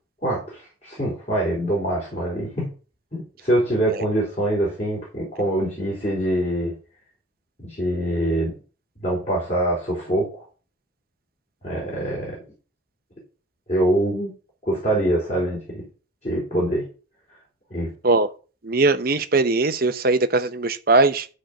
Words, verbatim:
quatro, cinco, vai, do máximo ali. Se eu tiver condições, assim, como eu disse, de, de não passar sufoco, é, eu gostaria, sabe, de, de poder. E... Bom, minha, minha experiência, eu saí da casa dos meus pais